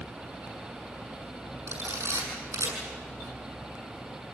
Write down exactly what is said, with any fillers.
(no speech)